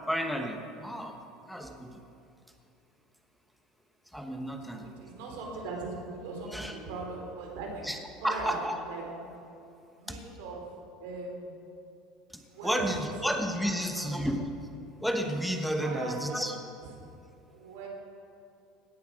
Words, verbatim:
Finally. Wow, that's good. So I'm in nothing. It's not something that is good or something to be proud of, but I think What did what did we do to you? What did we Northerners do to you?